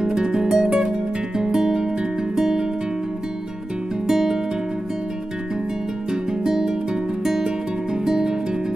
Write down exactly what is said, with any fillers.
(no speech)